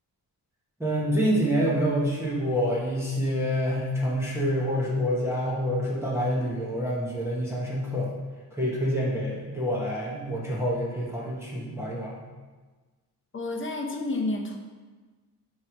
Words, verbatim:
嗯，你最近几年有没有去过一些城市或者是国家，或者说到哪里旅游，让你觉得印象深刻，可以推荐给给我来，我之后也可以考虑去玩一玩。我在今年年初。